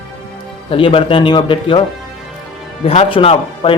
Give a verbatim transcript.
चलिए बढ़ते हैं न्यू अपडेट की ओर। बिहार चुनाव